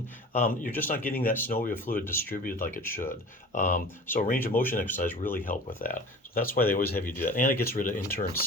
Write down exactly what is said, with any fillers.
um, you're just not getting that synovial fluid distributed like it should. Um, so range of motion exercise really help with that. So that's why they always have you do that. And it gets rid of internal